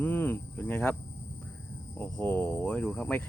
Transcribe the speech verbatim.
อืมเป็นไงครับโอ้โหดูครับไม่